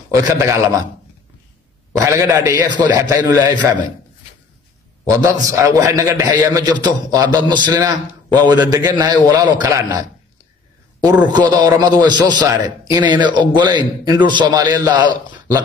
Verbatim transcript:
oo ka dagaalamaan waxa laga dhaadhiyay afkooda xataa inuu ilaahay fahmay wadad waxa naga dhaxaya ma jirto waa dad muslimiina waa wada deganahay walaalo kalaanahay ururkooda oramadu way soo saareen inayna ogoleyn in dhul Soomaaliyeed la